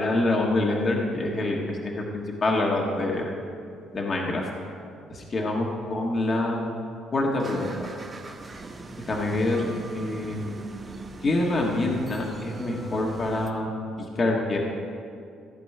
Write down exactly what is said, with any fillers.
el dragón del Ender, que es el, es el principal, la verdad, de, de Minecraft. Así que vamos con la cuarta pregunta. Déjame ver. Eh, ¿Qué herramienta es mejor para picar piedra?